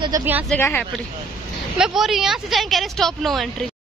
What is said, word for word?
तो जब यहाँ से जगह है पड़ी मैं बोल रही हूँ यहाँ से जाएंगे, कह रहे स्टॉप नो एंट्री।